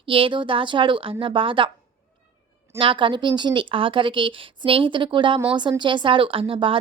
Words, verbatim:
ఏదో దాచాడు అన్న బాధ నాకు అనిపించింది. ఆఖరికి స్నేహితుడు కూడా మోసం చేశాడు అన్న బాధ